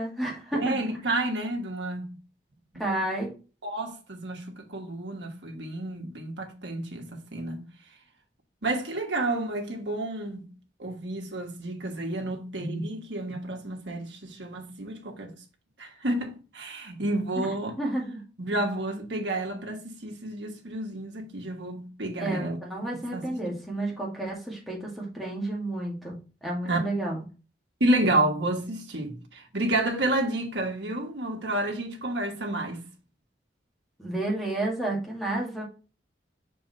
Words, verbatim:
É, ele cai, né, de uma Cai. costas, machuca a coluna, foi bem, bem impactante essa cena. Mas que legal, mas que bom ouvir suas dicas aí. Anotei que a minha próxima série se chama Acima de Qualquer Suspeita. E vou, já vou pegar ela para assistir esses dias friozinhos aqui. Já vou pegar É, ela você não vai se pra arrepender. assistir. Acima de qualquer suspeita, surpreende muito. É muito Ah, legal. que legal, vou assistir. Obrigada pela dica, viu? Uma outra hora a gente conversa mais. Beleza, que nada.